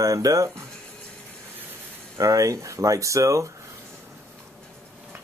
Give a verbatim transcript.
Lined up. Alright, like so.